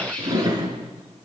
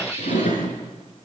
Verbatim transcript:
(no speech)